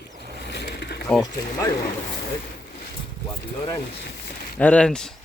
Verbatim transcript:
O. Jeszcze nie mają ładowarek. Ładny oręcz. Oręcz.